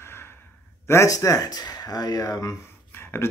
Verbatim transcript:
that's that. I um,